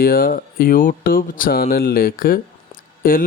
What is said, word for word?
YouTube ചാനലിലേക്ക്